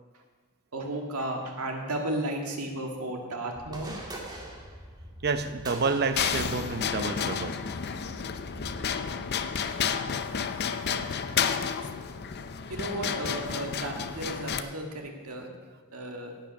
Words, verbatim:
Ahoka, and double lightsaber for Darth Maul. Yes, double lightsaber in double trouble. You know what? Uh, uh, that, there is another character. Uh,